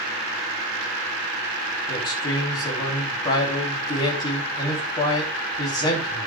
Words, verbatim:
The extremes of unbridled gaiety and of quiet resentment